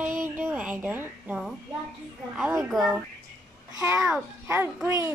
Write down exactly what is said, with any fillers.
What are you doing? I don't know. I will go. Help! Help, Green!